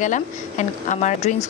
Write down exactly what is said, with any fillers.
গেলাম এন্ড আমার ড্রিঙ্কস